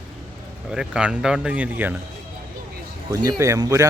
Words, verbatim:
അവരെ കണ്ടോണ്ടിരിക്കുകയാണ്. കുഞ്ഞിപ്പോൾ എമ്പുരാൻ